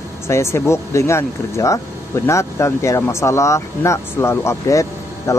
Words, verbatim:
Saya sibuk dengan kerja, penat dan tiada masalah nak selalu update